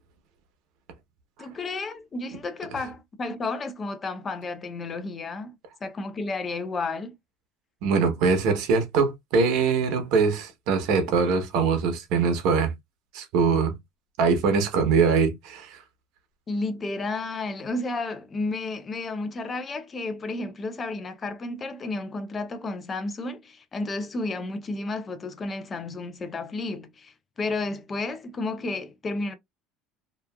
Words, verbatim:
¿Tú crees? Yo siento que Fa- Falcao no es como tan fan de la tecnología, o sea, como que le daría igual. Bueno, puede ser cierto, pero pues, no sé, todos los famosos tienen su, su iPhone escondido ahí. Literal, o sea, me, me dio mucha rabia que, por ejemplo, Sabrina Carpenter tenía un contrato con Samsung, entonces subía muchísimas fotos con el Samsung Z Flip, pero después como que terminó